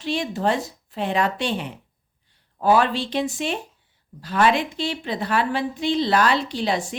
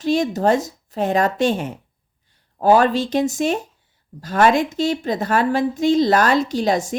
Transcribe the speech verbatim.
राष्ट्रीय ध्वज फहराते हैं। और वी कैन से भारत के प्रधानमंत्री लाल किला से